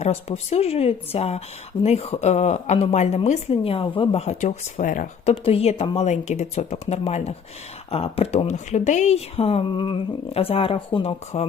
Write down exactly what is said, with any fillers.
розповсюджуються, в них аномальне мислення в багатьох сферах. Тобто є там маленький відсоток нормальних притомних людей за рахунок